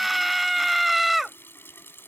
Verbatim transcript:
(no speech)